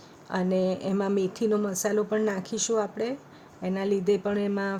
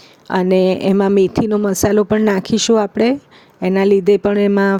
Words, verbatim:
અને એમાં મેથીનો મસાલો પણ નાખીશું આપણે, એના લીધે પણ એમાં